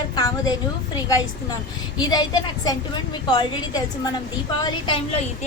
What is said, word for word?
కామధేను ఫ్రీగా ఇస్తున్నాను. ఇదైతే నాకు సెంటిమెంట్ మీకు ఆల్రెడీ తెలుసు. మనం దీపావళి టైంలో ఇదే